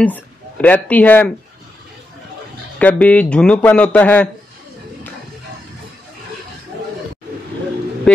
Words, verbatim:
रहती है, कभी झुनुपन होता है,